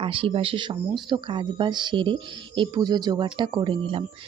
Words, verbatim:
আশিবাসী সমস্ত কাজবাজ সেরে এই পুজোর জোগাড়টা করে নিলাম।